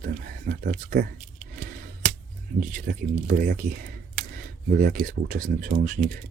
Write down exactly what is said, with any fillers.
Tam na tackę. Widzicie, taki byle jaki, byle jaki współczesny przełącznik